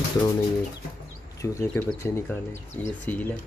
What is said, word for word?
मित्रों ने ये चूजे के बच्चे निकाले। ये सील है।